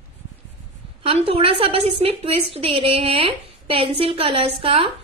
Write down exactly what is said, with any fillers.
हम थोड़ा सा बस इसमें ट्विस्ट दे रहे हैं पेंसिल कलर्स का।